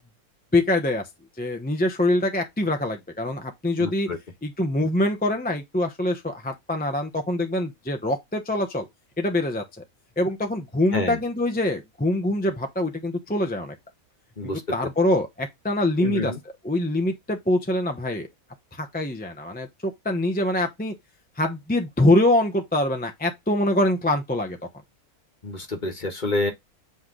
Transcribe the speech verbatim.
বেকায়দায় আছি। যে নিজের শরীলটাকে অ্যাক্টিভ রাখা লাগবে। কারণ আপনি যদি বুঝতে পেরেছি। একটু মুভমেন্ট করেন না, একটু আসলে স হাত-পা নাড়ান, তখন দেখবেন যে রক্তের চলাচল এটা বেড়ে যাচ্ছে। এবং তখন ঘুমটা হ্যাঁ। কিন্তু ওই যে ঘুম, ঘুম যে ভাবটা ওইটা কিন্তু চলে যায় অনেকটা। কিন্তু বুঝতে পেরেছি। তারপরও একটা না হু, লিমিট হু। আছে। ওই লিমিটটা পৌঁছালে না ভাই আর থাকাই যায় না। মানে চোখটা নিজে মানে আপনি হাত দিয়ে ধরেও অন করতে পারবেন না। এত মনে করেন ক্লান্ত লাগে তখন। বুঝতে পেরেছি। আসলে